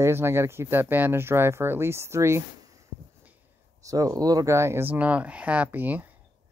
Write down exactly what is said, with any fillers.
And I got to keep that bandage dry for at least three. So little guy is not happy.